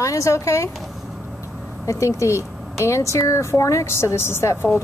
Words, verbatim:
Mine is okay. I think the anterior fornix, so this is that fold